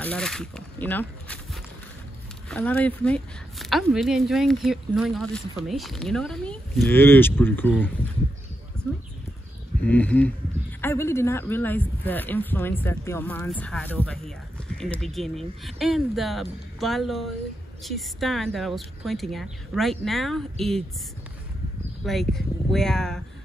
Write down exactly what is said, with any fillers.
a lot of people, you know, a lot of information. I'm really enjoying hear, knowing all this information, you know what I mean? Yeah, it is pretty cool. It's amazing. Mm-hmm. I really did not realize the influence that the Omans had over here in the beginning. And the Balochistan that I was pointing at, right now, it's like where